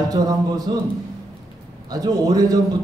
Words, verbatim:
발전한 것은 아주 오래전부터